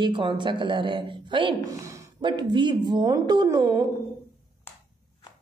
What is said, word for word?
ये कौन सा कलर है, fine. But we want to know